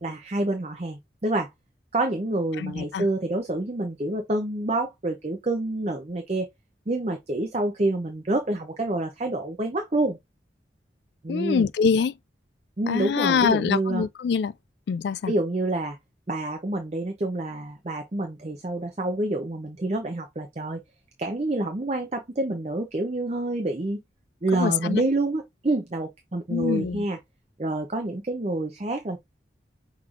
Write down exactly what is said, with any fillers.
là hai bên họ hàng. Tức là có những người À, mà vậy ngày à? xưa thì đối xử với mình, kiểu là, tâng bốc rồi, kiểu, cưng nựng này kia, nhưng mà chỉ sau khi mà mình rớt đại học một cái rồi là thái độ quay ngoắt luôn. Ừm, Ừm. kỳ vậy? Ừm, đúng rồi, ví À, dụ là như, có ơ có nghĩa là ừm, sao, sao? ví dụ như là bà của mình đi, nói chung là bà của mình thì sau đ sau cái vụ mà mình thi rớt đại học là, trời ơi, cảm giác như là hổng quan tâm tới mình nữa, kiểu như, hơi bị Cũng hơi lờ xa mình lánh. đi luôn á. Là một là một người Ừm. ha, rồi có những cái người khác là